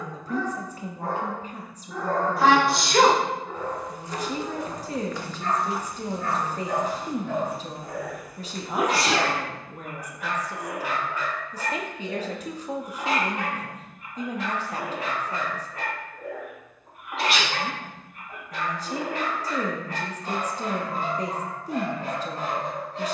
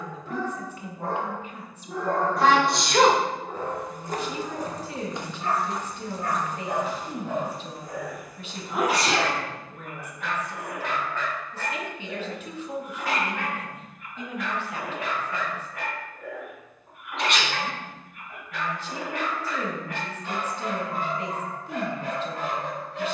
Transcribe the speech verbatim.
Insects can walk in paths with their paws. She heard it too, and she stood still with her face beaming with joy, for she also knew where it was best to stay. The snake feeders are too full to feed anything, even more salutary things. And she heard it too, and she stood still with her face beaming with joy, for